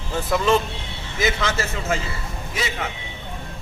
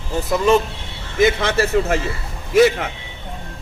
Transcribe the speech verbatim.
सब लोग एक हाथ ऐसे उठाइए, एक हाथ।